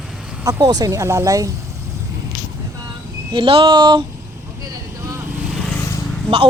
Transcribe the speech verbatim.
Ako sa ni alalay. Hello. Mao